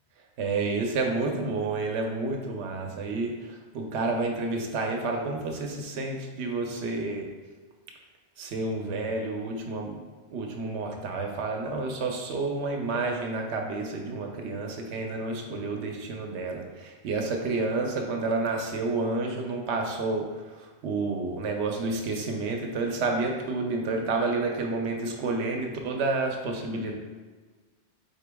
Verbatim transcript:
É, esse é muito bom, ele é muito massa. Aí o cara vai entrevistar ele e fala, como você se sente de você ser um velho, o último, o último mortal? Aí fala, não, eu só sou uma imagem na cabeça de uma criança que ainda não escolheu o destino dela. E essa criança, quando ela nasceu, o anjo não passou o negócio do esquecimento, então ele sabia tudo, então ele estava ali naquele momento escolhendo todas as possibilidades.